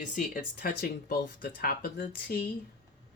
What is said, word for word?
You see, it's touching both the top of the T